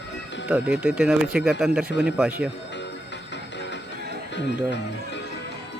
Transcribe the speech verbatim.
Ito, dito itinawid si Gat Under si Bonifacio. Doon.